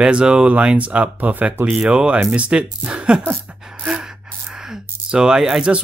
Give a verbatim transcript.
Bezel lines up perfectly. Oh, I missed it. So I, I just